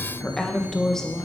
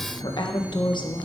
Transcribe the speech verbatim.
or out of doors alone.